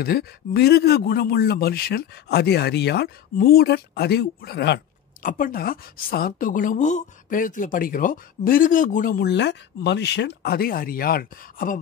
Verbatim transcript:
மிருக குணமுள்ள மனுஷன் அதை அறியான், மூடன் அதை உணரான். அப்படின்னா சாந்த குணமும் வேதத்தில் படிக்கிறோம், மிருக குணமுள்ள மனுஷன் அதை அறியான். அப்ப